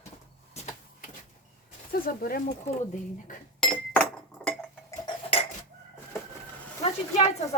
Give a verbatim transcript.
Це заберемо в холодильник. Значить, яйця